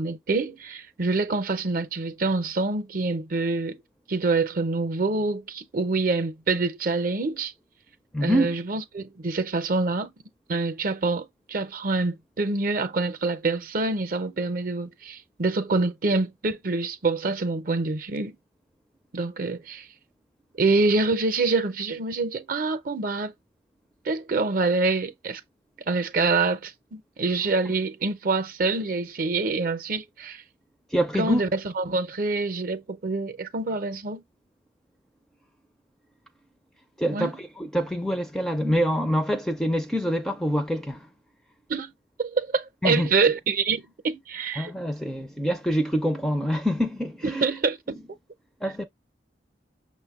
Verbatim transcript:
connectés. Je voulais qu'on fasse une activité ensemble qui est un peu, qui doit être nouveau, qui- où il y a un peu de challenge. Euh, Mhm. je pense que de cette façon-là, euh, tu apprends, tu apprends un peu mieux à connaître la personne et ça vous permet de, d'être connecté un peu plus. Bon, ça, c'est mon point de vue. Donc, euh, et j'ai réfléchi, j'ai réfléchi, je me suis dit, ah, bon, bah, peut-être qu'on va aller es- à l'escalade. Et je suis allée une fois seule, j'ai essayé et ensuite, Tu as pris quand on goût? devait se rencontrer, je l'ai proposé, est-ce qu'on peut aller ensemble? Tu as, t'as Ouais. pris, goût- t'as pris goût à l'escalade. Mais en, mais en fait, c'était une excuse au départ pour voir quelqu'un. Un peu, oui. Ah, c'est c'est bien ce que j'ai cru comprendre. Ah, c'est